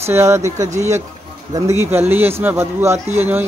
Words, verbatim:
सबसे ज़्यादा दिक्कत यही है, गंदगी फैल रही है, इसमें बदबू आती है जो